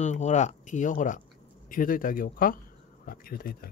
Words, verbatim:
うん、ほら、いいよ、ほら。入れといてあげようか。ほら、入れといてあげよう。